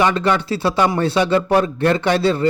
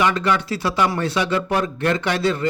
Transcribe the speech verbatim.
સાંઠગાંઠથી થતા મહીસાગર પર ગેરકાયદે